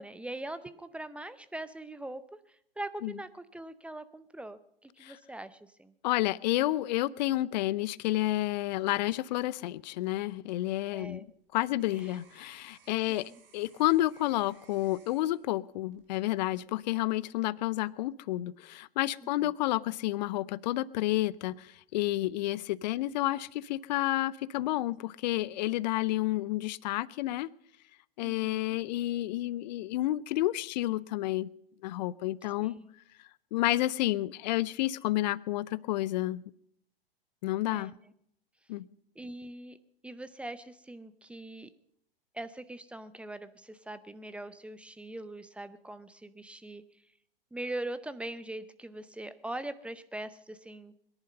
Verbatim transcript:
Né, e aí ela tem que comprar mais peças de roupa pra Sim. combinar com aquilo que ela comprou. Que que você acha, assim? Olha, eu eu tenho um tênis que ele é laranja fluorescente, né, ele é É. quase brilha. Eh, e quando eu coloco eu uso pouco, é verdade, porque realmente não dá pra usar com tudo. Mas quando eu Uhum. coloco, assim, uma roupa toda preta e e esse tênis, eu acho que fica fica bom, porque ele dá ali um um destaque, né, eh, Uhum. e e e um cria um estilo também na roupa, então Sim. mas assim, é difícil combinar com outra coisa. Não É, dá. né. Hum. E e você acha, assim, que essa questão que agora você sabe melhor o seu estilo e sabe como se vestir, melhorou também o jeito que você olha para as peças, assim